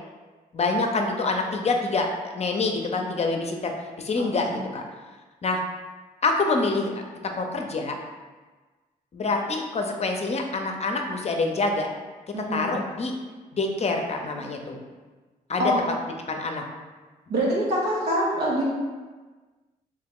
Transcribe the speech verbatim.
banyak kan itu anak tiga tiga neni gitu kan, tiga babysitter. Di sini enggak gitu kan. Nah, aku memilih tetap mau kerja, berarti konsekuensinya anak-anak mesti ada yang jaga. Kita taruh di daycare Kak namanya tuh. Ada oh. tempat pendidikan anak. Berarti ini kakak sekarang lagi